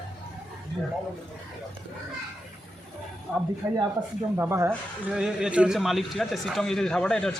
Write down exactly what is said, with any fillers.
आप दिखाइए आपका सिटोंग ढाबा है, ये ये হচ্ছে মালিক, ঠিক আছে। সিটং এই যে ঢাবাটা, এটা